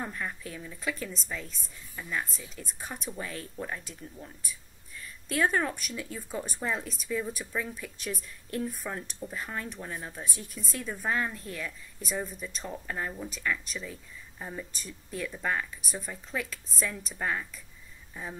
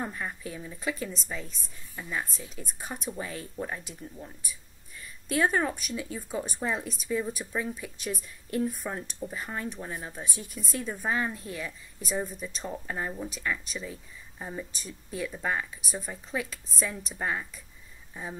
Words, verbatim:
I'm happy, I'm going to click in the space, and that's it. It's cut away what I didn't want. The other option that you've got as well is to be able to bring pictures in front or behind one another. So you can see the van here is over the top, and I want it actually um, to be at the back. So if I click send to back, um,